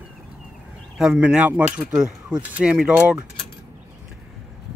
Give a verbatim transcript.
Haven't been out much with the with Sammy dog.